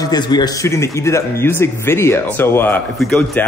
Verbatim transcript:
is we are shooting the Eat It Up music video. So uh, if we go down